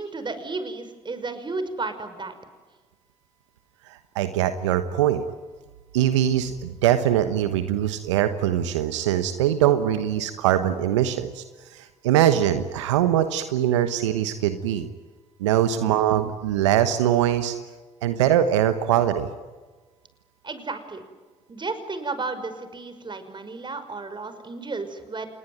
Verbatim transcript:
to the E Vs is a huge part of that. I get your point. E Vs definitely reduce air pollution since they don't release carbon emissions. Imagine how much cleaner cities could be. No smog, less noise, and better air quality. Exactly. Just think about the cities like Manila or Los Angeles where